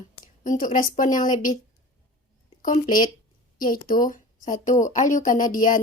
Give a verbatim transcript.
Untuk respon yang lebih komplit, yaitu satu. Aliu Kanadian.